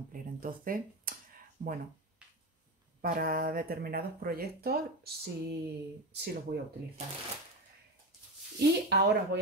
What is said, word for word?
cumplir. Entonces, bueno, para determinados proyectos sí, sí los voy a utilizar. Y ahora os voy